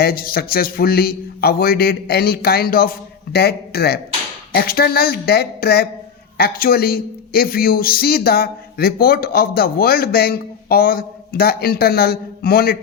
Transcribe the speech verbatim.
has successfully avoided any kind of debt trap. External debt trap, actually, if you see the report of the World Bank or the Internal Monetary